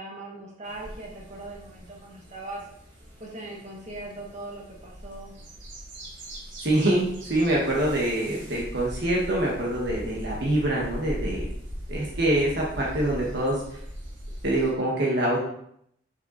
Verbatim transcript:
Más nostalgia, ¿te acuerdas del momento cuando estabas pues en el concierto, todo lo que pasó? Sí, sí, me acuerdo de, del concierto, me acuerdo de, de la vibra, ¿no? De, de, es que esa parte donde todos, te digo, como que la